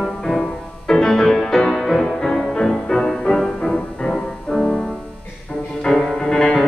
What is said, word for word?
(no speech)